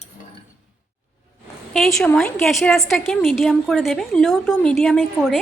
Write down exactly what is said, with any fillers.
এই সময় গ্যাসের আঁচটাকে মিডিয়াম করে দেবে। লো টু মিডিয়ামে করে